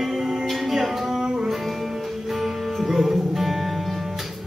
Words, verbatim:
your road.